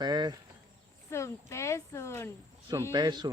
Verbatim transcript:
เป้สุ่มเป้ซุนสุ่มเป้ซุน